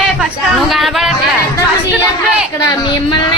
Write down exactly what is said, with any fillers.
మిమ్మల్ని